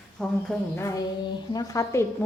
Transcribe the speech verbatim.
ห้องเครื่องในนะคะติด